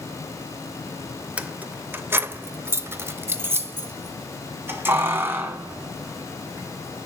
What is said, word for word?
(no speech)